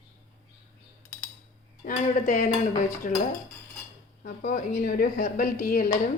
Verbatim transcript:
ഞാനിവിടെ തേനാണ് ഉപയോഗിച്ചിട്ടുള്ളത്. അപ്പോൾ ഇങ്ങനെ ഒരു ഹെർബൽ ടീ എല്ലാവരും